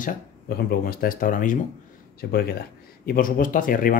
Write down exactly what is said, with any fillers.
Por ejemplo, como está esta ahora mismo, se puede quedar. Y por supuesto hacia arriba